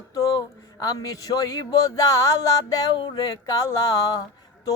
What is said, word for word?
রক্ত আমি সইব জ্বালা দেও রে কালা